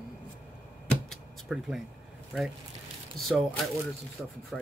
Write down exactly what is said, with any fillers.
It's pretty plain, right? So I ordered some stuff from Friday.